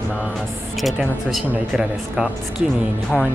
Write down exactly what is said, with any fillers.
ます。携帯の通信料いくらですか？月に日本円